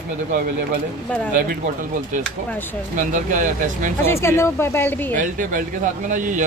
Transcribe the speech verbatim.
इसमें देखो अवेलेबल है, रैबिट बॉटल बोलते हैं इसको। इसमें अंदर क्या अटैचमेंट, इसके अंदर बेल्ट भी है। बेल्ट है, बेल्ट के साथ में ना ये